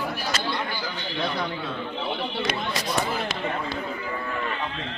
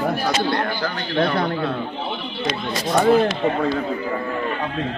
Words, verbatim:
அது